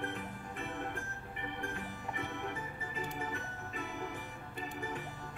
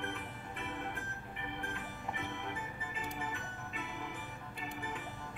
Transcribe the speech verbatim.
(no speech)